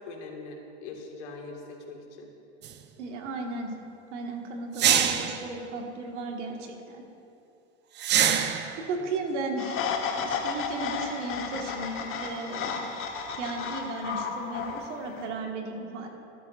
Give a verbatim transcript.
önemli yaşayacağın yeri seçmek için. E, aynen. Aynen Kanada'da o faktör var gerçekten. Bir bakayım ben. İyice düşüneyim, taşıyayım. Yani iyi araştırma yapıp sonra karar vereyim.